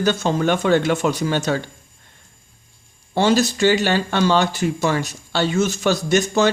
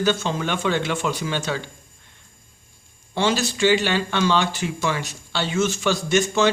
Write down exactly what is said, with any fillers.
The formula for regular forcing method. On this straight line I mark three points. I use first this point